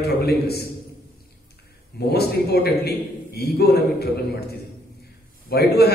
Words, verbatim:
troubling us. Most importantly, ego nami trouble ಮಾಡ್ತಿದೆ. Why do I